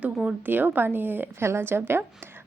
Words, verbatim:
গুড় দিয়েও বানিয়ে ফেলা যাবে।